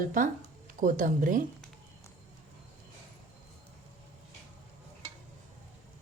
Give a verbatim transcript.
ಸ್ವಲ್ಪ ಕೊತ್ತಂಬರಿ,